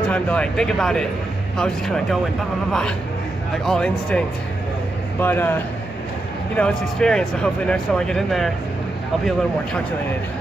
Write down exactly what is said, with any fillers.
time to like think about it. I was just kind of going bah, bah, bah, bah, like all instinct. But uh, you know, it's experience, so hopefully next time I get in there, I'll be a little more calculated.